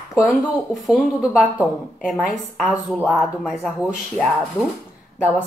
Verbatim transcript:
Quando o fundo do batom é mais azulado, mais arroxeado, dá o